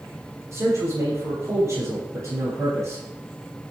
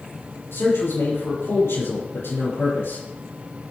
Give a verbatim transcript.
Search was made for a cold chisel, but to no purpose.